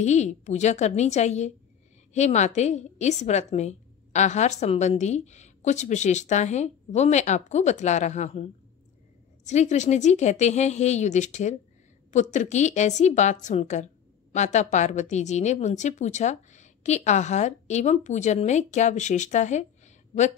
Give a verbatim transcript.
ही पूजा करनी चाहिए। हे माते, इस व्रत में आहार संबंधी कुछ विशेषता हैं, वो मैं आपको बतला रहा हूँ। श्री कृष्ण जी कहते हैं, हे युधिष्ठिर, पुत्र की ऐसी बात सुनकर माता पार्वती जी ने मुझसे पूछा कि आहार एवं पूजन में क्या विशेषता है, वह